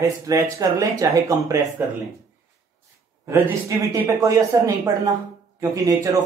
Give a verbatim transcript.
stretch कर लें चाहे कंप्रेस कर लें, रजिस्टिविटी पे कोई असर नहीं पड़ना क्योंकि नेचर ऑफ